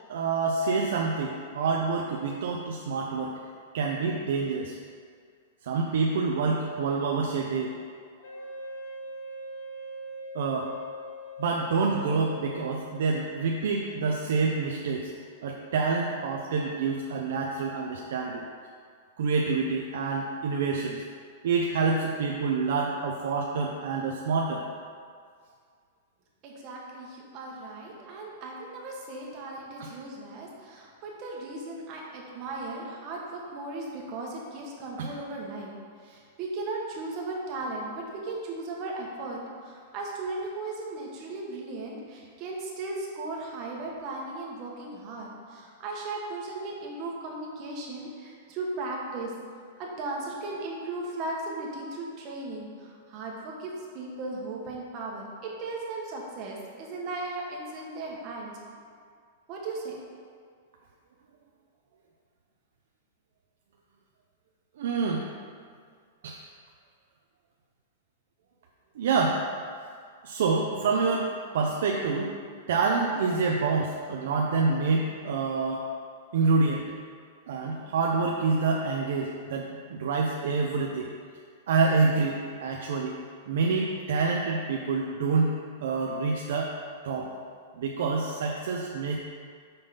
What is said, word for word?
uh, say something, hard work without smart work can be dangerous. Some people work twelve hours a day, uh, but don't grow because they repeat the same mistakes. A talent often gives a natural understanding, creativity, and innovations. It helps people learn a faster and a smarter. Exactly, you are right. And I will never say talent is useless, but the reason I admire hard work more is because it gives control over life. We cannot choose our talent, but we can choose our effort. A student who is naturally brilliant can still score high by planning and working hard. A shy person can improve communication through practice. A dancer can improve flexibility through training. Hard work gives people hope and power. It tells them success is in their, is in their hands. What do you say? Mm, yeah. So, from your perspective, talent is a bonus, not the main uh, ingredient, and hard work is the engage that drives everything. I agree. Actually, many talented people don't uh, reach the top because success makes